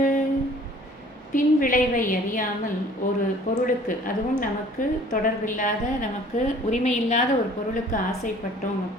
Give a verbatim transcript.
பின் விளைவை அறியாமல் ஒரு பொருளுக்கு, அதுவும் நமக்கு தொடர்பில்லாத, நமக்கு உரிமை இல்லாத ஒரு பொருளுக்கு ஆசைப்பட்டோம்